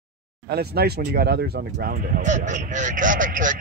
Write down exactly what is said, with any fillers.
And it's nice when you got others on the ground to help you out. Traffic check.